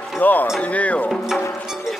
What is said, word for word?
Ja, Ineo.